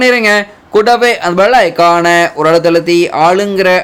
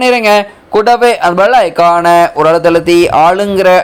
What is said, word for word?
நேரங்க கூட்டவை அந்த பெல் ஐக்கானை ஒரு இடத்துல ஆளுங்கிற